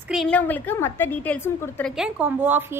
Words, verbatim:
ஸ்க்ரீனில் உங்களுக்கு மற்ற டீட்டெயில்ஸும் கொடுத்துருக்கேன். Combo of